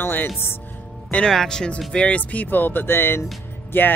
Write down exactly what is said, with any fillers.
balance interactions with various people, but then